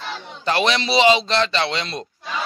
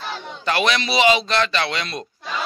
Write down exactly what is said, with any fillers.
Tawembo au ga tawembo.